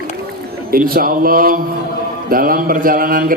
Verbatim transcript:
Insya Allah dalam perjalanan